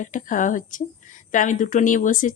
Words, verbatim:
একটা খাওয়া হচ্ছে। তো আমি দুটো নিয়ে বসে